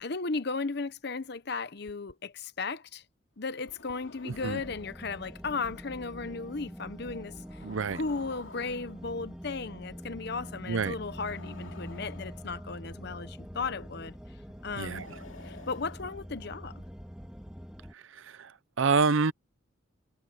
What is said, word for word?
I think when you go into an experience like that, you expect that it's going to be good, Mhm. and you're kind of like, "Oh, I'm turning over a new leaf. I'm doing this Right. cool, brave, bold thing. It's gonna be awesome," and it's a Right. little hard even to admit that it's not going as well as you thought it would. Yeah. Um, but what's wrong with the job? Um